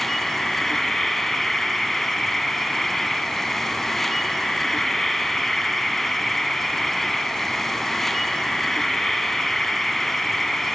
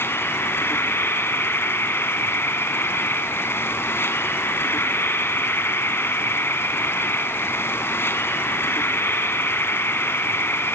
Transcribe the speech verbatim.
(no speech)